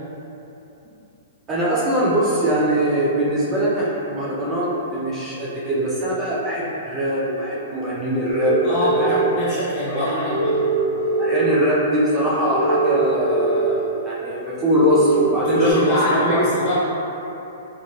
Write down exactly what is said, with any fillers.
أنا أصلًا بُص، يعني بالنسبة لي أنا مهرجانات مش قد كده، بس أنا بقى باحب الراب وباحب مغنيين الراب آه، وباحب كُلّه بيمشي أغاني بصراحة جميلة. أغاني الراب دي بصراحة حاجة يعني فوق الوصف، وبعدين تامر وتامر حسني حسني بقى طبعًا. ويجز بقى.